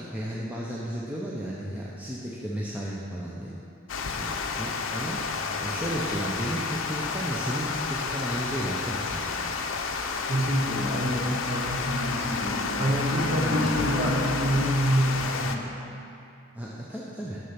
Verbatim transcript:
Yani bazen bize diyorlar yani ya sizdeki de mesai falan diye. Ya, ama ya şöyle bir şey var. Benim Türkçülükten de senin Türkçülükten aynı değil arkadaşlar. Ha, tabii tabii.